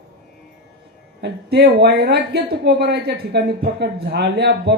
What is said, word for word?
आणि ते वैराग्य तुकोबराच्या ठिकाणी प्रकट झाल्या